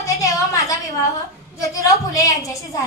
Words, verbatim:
तेव्हा माझा विवाह ज्योतिराव फुले यांच्याशी झाला।